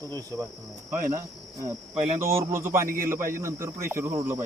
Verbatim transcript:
হয় ना. पहिल्यांदा ओव्हरफ्लोचं पाणी गेलं पाहिजे, नंतर प्रेशर सोडलं पाहिजे.